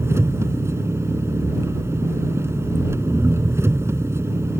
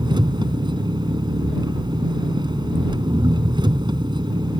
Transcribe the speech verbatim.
(no speech)